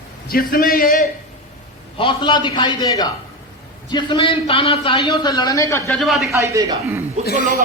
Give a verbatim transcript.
जिसमें ये हौसला दिखाई देगा, जिसमें इन तानाशाहियों से लड़ने का जज्बा दिखाई देगा, उसको लोग